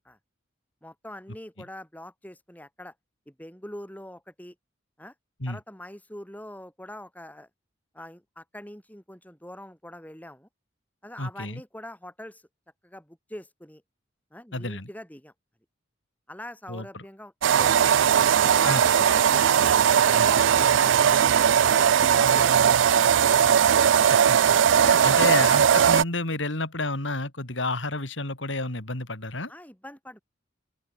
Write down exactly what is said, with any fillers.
ఆ! మొత్తం అన్నీ ఓకే. కూడా బ్లాక్ చేసుకొని ఎక్కడ ఈ బెంగుళూరులో ఒకటి, ఆ! హ్మ్. తర్వాత మైసూర్‌లో కూడా ఒక ఆహ్, అక్కడి నుంచి ఇంకొంచెం దూరం కూడా వెళ్ళాము. అదే ఓకే. అవన్నీ కూడా హోటల్స్ చక్కగా బుక్ చేసుకొని, ఆ! అదేనండి. నీట్‌గా దిగాం. అది. అలా సూపర్. సౌలభ్యంగా హ్మ్. ఓకే. అంటే అంతకుముందు మీరెళ్ళినప్పుడు ఏమన్నా కొద్దిగా ఆహార విషయంలో కూడా ఏమన్నా ఇబ్బంది పడ్డారా? ఆ! ఇబ్బంది పడు